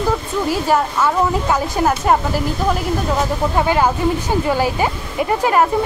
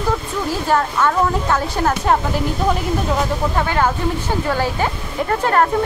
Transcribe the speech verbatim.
সুন্দর চুড়ি, যার আরও অনেক কালেকশন আছে। আপনাদের নিতে হলে কিন্তু যোগাযোগ করতে হবে রাজু ইমিটেশন জুয়েলারিতে। এটা হচ্ছে রাজু